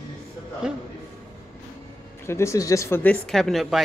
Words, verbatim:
Hmm. So this is just for this cabinet by